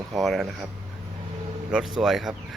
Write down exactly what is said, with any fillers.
พอแล้วนะครับรถสวยครับ